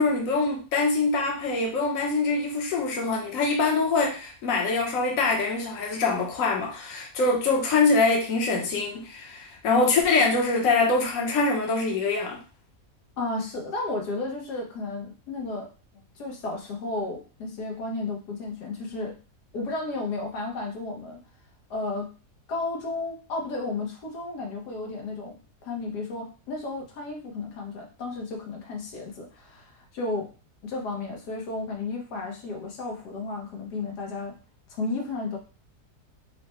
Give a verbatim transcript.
就是你不用担心搭配，也不用担心这衣服适不适合你，它一般都会买的要稍微大一点，因为小孩子长得快嘛，就就穿起来也挺省心。然后缺点就是大家都穿穿什么都是一个样。啊，是，但我觉得就是可能那个就是小时候那些观念都不健全，就是我不知道你有没有，反正我感觉我们呃高中哦不对，我们初中感觉会有点那种攀比，比如说那时候穿衣服可能看不出来，当时就可能看鞋子，就这方面，所以说我感觉衣服还是有个校服的话，可能避免大家从衣服上都